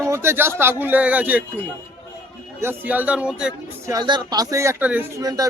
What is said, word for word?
মধ্যে জাস্ট আগুন লেগে গেছে একটু, জাস্ট শিয়ালদার মধ্যে, শিয়ালদার পাশেই একটা রেস্টুরেন্ট